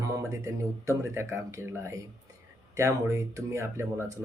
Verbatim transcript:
कामामध्ये त्यांनी उत्तमरित्या काम केलेलं आहे. त्यामुळे तुम्ही आपल्या मुलाचं